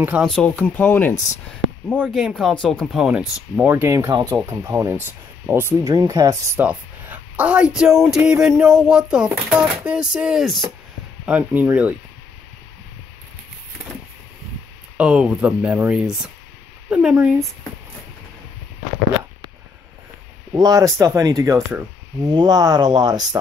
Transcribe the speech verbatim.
console components, more game console components, more game console components, mostly Dreamcast stuff. I don't even know what the fuck this is. I mean, really. Oh, the memories. The memories. Yeah. A lot of stuff I need to go through. Lot, a lot of stuff.